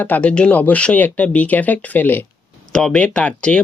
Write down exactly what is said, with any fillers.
তাদের জন্য অবশ্যই একটা বিগ এফেক্ট ফেলে। তবে তার চেয়ে